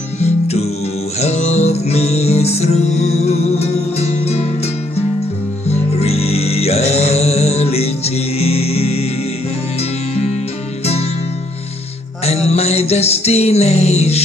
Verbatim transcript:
to help me through reality, and my destination